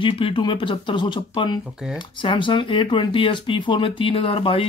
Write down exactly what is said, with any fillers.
G P to में पचहत्तर सौ छप्पन, Samsung A twenty S P four में तीन हजार बाईस,